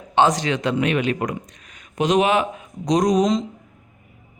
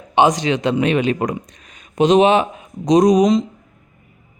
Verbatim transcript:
ஆசிரியர் தன்மை வெளிப்படும். பொதுவாக குருவும்